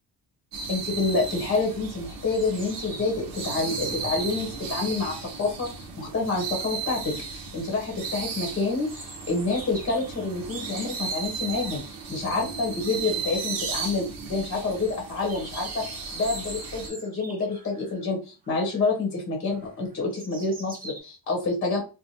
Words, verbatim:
انت في الحاله دي انت محتاجه ان انت ازاي تتعلمي تتعاملي مع ثقافه مختلفه عن الثقافه بتاعتك. انت رايحه تفتحي في مكان الناس الكالتشر اللي فيه عمرك ما اتعاملتي معاهم، مش عارفه البيهيفير بتاعتهم بتبقى عامله ازاي، مش عارفه ردود افعالهم، مش عارفه ده ده بيحتاج ايه في الجيم وده بيحتاج ايه في الجيم. معلش برك انت في مكان، انت قلتي في مدينه نصر او في التجمع